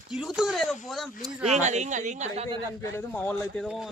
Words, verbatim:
తిరుగుతూ రేదో పోదాం ప్లీజ్. ఏం కాదు ఏం కాదు ఏం కాదు కనిపించలేదు మా వాళ్ళు అయితే ఏదో